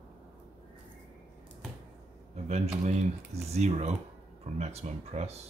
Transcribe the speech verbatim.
Evangeline Zero from Maximum Press.